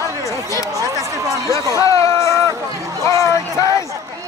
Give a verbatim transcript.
Zet dat Stefan.